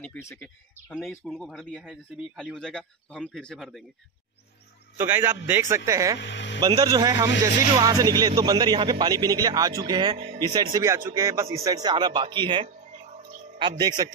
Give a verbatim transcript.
नहीं पी सके। हमने इस कुंड को भर दिया है, जैसे भी खाली हो जाएगा तो हम फिर से भर देंगे। तो गाइज आप देख सकते हैं बंदर जो है, हम जैसे भी वहाँ से निकले तो बंदर यहाँ पे पानी पीने के लिए आ चुके हैं। इस साइड से भी आ चुके हैं, बस इस साइड से आना बाकी है। आप देख सकते हैं